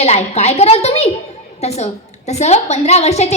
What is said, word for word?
काय कराल तुम्ही? तसं तसं पंधरा वर्षाचे